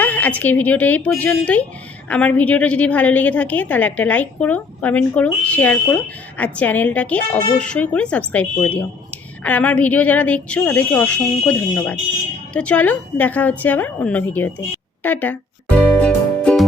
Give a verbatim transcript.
আজকের ভিডিওটা এই পর্যন্তই। আমার ভিডিওটা যদি ভালো লেগে থাকে তাহলে একটা লাইক করো, কমেন্ট করো, শেয়ার করো আর চ্যানেলটাকে অবশ্যই করে সাবস্ক্রাইব করে দিও। আর আমার ভিডিও যারা দেখছো তাদেরকে অসংখ্য ধন্যবাদ। তো চলো দেখা হচ্ছে আবার অন্য ভিডিওতে। টাটা।